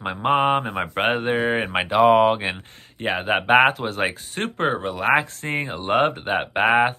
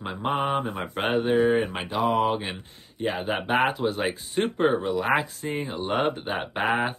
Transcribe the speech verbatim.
my mom and my brother and my dog. And yeah, that bath was like super relaxing. I loved that bath.